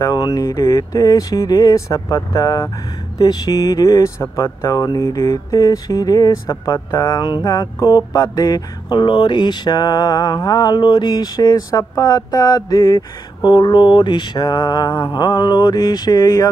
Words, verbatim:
Oni re te shi re sapata te shi re sapata oni re te shi re sapata ngako pate olorisha alorishe sapata de olorisha alorishe